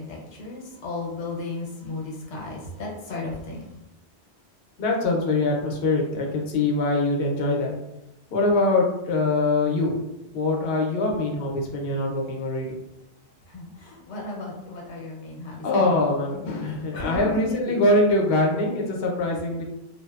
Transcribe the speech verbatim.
architectures, all buildings, moody skies, that sort of thing. That sounds very atmospheric. I can see why you'd enjoy that. What about uh, you? What are your main hobbies when you're not working or reading? What about you? What are your main hobbies? Oh, man. I have recently got into gardening. It's a surprisingly